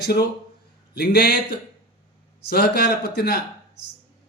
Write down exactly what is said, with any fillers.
ಅಧ್ಯಕ್ಷರು ಲಿಂಗಾಯತ್ ಸಹಕಾರ ಪತ್ತಿನ